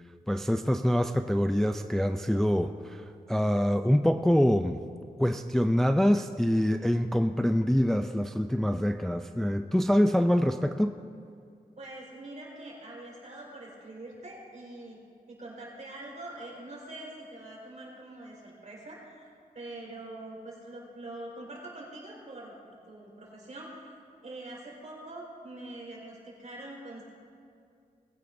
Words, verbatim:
Pues estas nuevas categorías que han sido ah, un poco cuestionadas y, e incomprendidas las últimas décadas. Eh, ¿tú sabes algo al respecto? Pues mira que había estado por escribirte y, y contarte algo. Eh, no sé si te va a tomar como de sorpresa, pero pues lo, lo comparto contigo por, por tu profesión. Eh, hace poco me diagnosticaron con